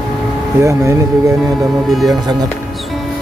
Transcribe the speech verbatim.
Ya, nah ini juga ini ada mobil yang sangat